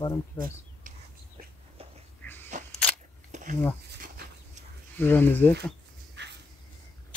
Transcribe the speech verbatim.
Yaparım kiraz. Dobra. Bierzemy zyka.